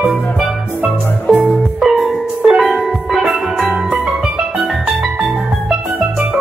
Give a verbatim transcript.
(no speech)